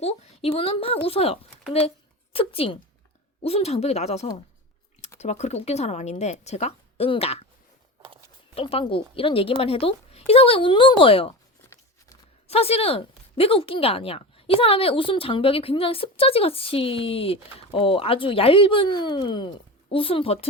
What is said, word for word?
웃고 이분은 막 웃어요. 근데 특징 웃음 장벽이 낮아서 제가 막 그렇게 웃긴 사람 아닌데 제가 응가 똥빵구 이런 얘기만 해도 이 사람은 그냥 웃는 거예요. 사실은 내가 웃긴 게 아니야. 이 사람의 웃음 장벽이 굉장히 습자지같이 어, 아주 얇은 웃음 버튼